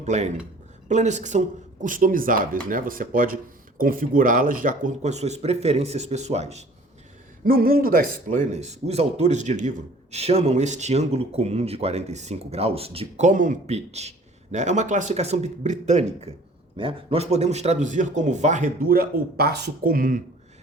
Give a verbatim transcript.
planner. Planners que são customizáveis, né? Você pode configurá-las de acordo com as suas preferências pessoais. No mundo das planners, os autores de livro chamam este ângulo comum de quarenta e cinco graus de common pitch, né? É uma classificação britânica, né? Nós podemos traduzir como varredura ou passo comum.